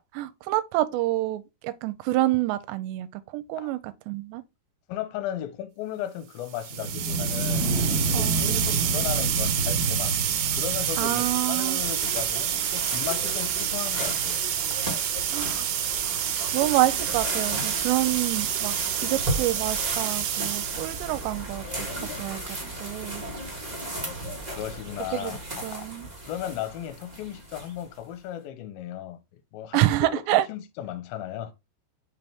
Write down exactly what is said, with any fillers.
쿠나파도 약간 그런 맛 아니에요? 약간 콩고물 같은 맛? 쿠나파는 이제 콩고물 같은 그런 맛이라기보다는 또 어. 콩에서 묻어나는 그런 달콤함 그러면서도 이제 아. 파를 들어가도 또 뒷맛이 좀 고소한 것 같아요. 너무 맛있을 것 같아요. 저 그런 막 디저트 맛있다고 꿀 들어간 거 되게 좋아해 가지고. 그러시구나. 먹어보고 싶어요. 그러면 나중에 터키 음식점 한번 가 보셔야 되겠네요. 뭐 한국에도 터키 음식점 많잖아요.